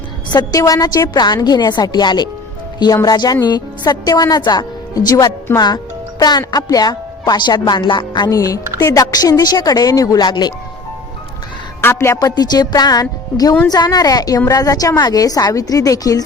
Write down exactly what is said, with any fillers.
सत्यवानाचे प्राण घेण्यासाठी आले. यमराजांनी सत्यवानाचा जीवात्मा प्राण आपल्या पाशात बांधला आणि ते दक्षिण दिशेकडे निघू लागले. आपल्या पतीचे प्राण घेऊन जाणाऱ्या यमराजाच्या मागे सावित्री देखील